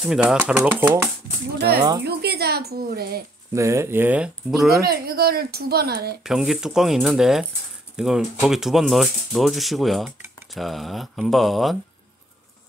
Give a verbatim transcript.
습니다. 가루 넣고. 물을 자. 육에다 부으래. 네, 예. 물을. 이거를, 이거를 두 번 하래. 변기 뚜껑이 있는데, 이걸 거기 두 번 넣어, 넣어주시고요. 자, 한 번.